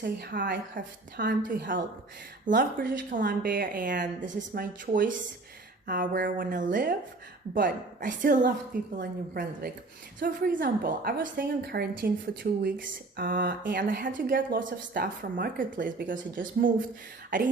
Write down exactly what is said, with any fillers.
say hi, have time to help. Love British Columbia, and this is my choice uh, where I want to live, but I still love people in New Brunswick. So for example, I was staying in quarantine for two weeks uh, and I had to get lots of stuff from Marketplace because I just moved. I didn't